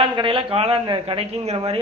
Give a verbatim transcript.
காளான் கடையில் காளான் கிடைக்குங்கிற மாதிரி